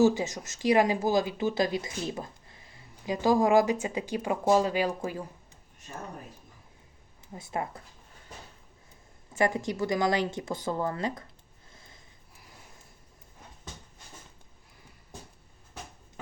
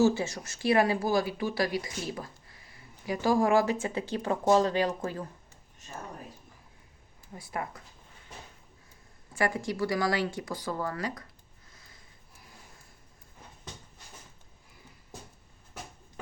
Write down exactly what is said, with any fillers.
віддути, щоб шкіра не була віддута від хліба. Для того робиться такі проколи вилкою. Ось так. Це такий буде маленький посолонник.